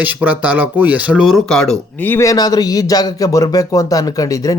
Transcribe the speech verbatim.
ಮಹೇಶ್ವರ ತಾಲೂಕು ಎಸಳೂರು ಕಾಡು. ನೀವೇನಾದ್ರೂ ಈ ಜಾಗಕ್ಕೆ ಬರಬೇಕು ಅಂತ ಅನ್ಕೊಂಡಿದ್ರೆ